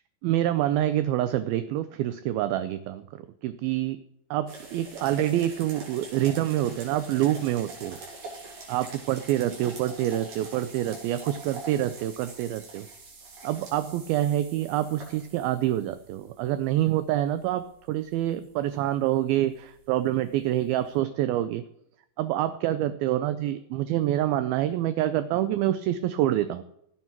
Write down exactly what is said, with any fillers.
मेरा मानना है कि थोड़ा-सा ब्रेक लो, फिर उसके बाद आगे काम करो। क्योंकि आप एक ऑलरेडी एक वो रिदम में होते हैं ना, आप लूप में होते हो। आप पढ़ते रहते हो, पढ़ते रहते हो, पढ़ते रहते हो या कुछ करते रहते हो, करते रहते हो। अब आपको क्या है कि आप उस चीज़ के आदी हो जाते हो। अगर नहीं होता है ना, तो आप थोड़े-से परेशान रहोगे, प्रॉब्लमैटिक रहेंगे, आप सोचते रहोगे। अब आप क्या करते हो ना जी, मुझे मेरा मानना है कि मैं क्या करता हूँ कि मैं उस चीज़ को छोड़ देता हूँ।